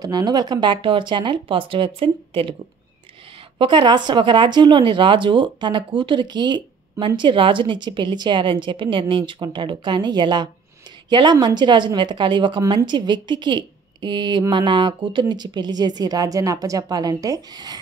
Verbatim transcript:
Welcome back to our channel positive webs in Telugu. ఒక రాష్ట్ర ఒక రాజ్యంలోని రాజు తన కూతురికి మంచి రాజునిచ్చి పెళ్లి చేయాలని చెప్పి నిర్ణయించుకుంటాడు. కానీ ఎలా ఎలా మంచి రాజుని వెతకాలి, ఒక మంచి వ్యక్తికి ఈ మన కూతుర్నిచ్చి పెళ్లి చేసి రాజ్యాన్ని అప్పజెప్పాలంటే